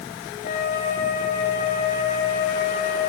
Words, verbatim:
(no speech)